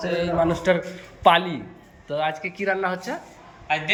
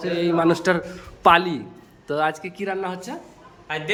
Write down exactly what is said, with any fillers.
এই মানুষটার পালি। তো আজকে কি রান্না হচ্ছে?